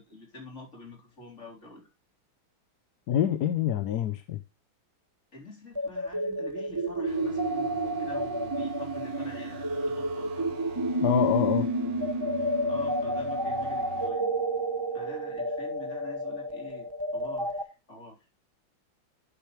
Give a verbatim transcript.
اللي تعمل نقطة بالميكروفون بقى والجو ده. ايه ايه يعني ايه مش فاهم. الناس اللي بتبقى عارف انت اللي بيحيي الفرح ماسك الميكروفون كده وبيطبل اللي طالع ينط والجو ده. اه اه اه. اه فده ماجد ماجد الكدواني. فده ده الفيلم ده انا عايز اقول لك ايه، حوار حوار.